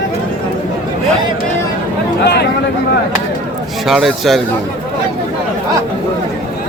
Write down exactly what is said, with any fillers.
সাড়ে চার মণ।